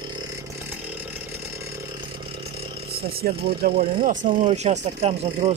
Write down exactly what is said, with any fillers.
Сосед будет доволен. Ну, основной участок там за дрожь.